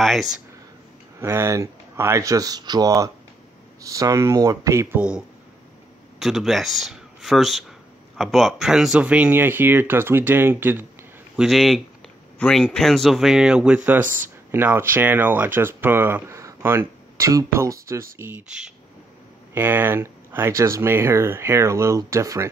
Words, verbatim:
Guys, and I just draw some more people to the best. First, I brought Pennsylvania here because we didn't get we didn't bring Pennsylvania with us in our channel. I just put on two posters each, and I just made her hair a little different.